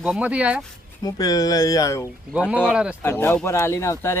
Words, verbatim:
ગામમાંથી આયા? હું પેલા આવ્યો ગામમાં વાળા રસ્તા અડધા ઉપર આલીને આવતા